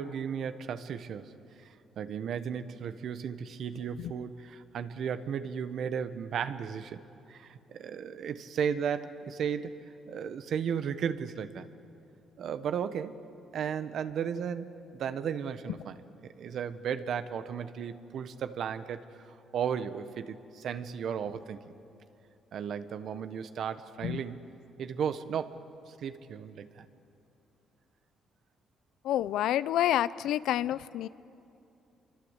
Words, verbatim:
Give me a trust issues. Like imagine it refusing to heat your food until you admit you made a bad decision. Uh, it say that say it uh, say you regret this like that. Uh, but okay, and and there is a the another invention of mine is a bed that automatically pulls the blanket over you if it sense you're overthinking. Uh, like the moment you start smiling, it goes no sleep cue like that. Oh, why do I actually kind of need